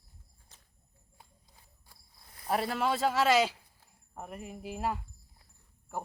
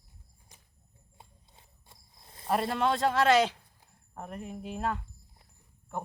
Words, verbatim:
Ari naman usang are. Ari hindi na.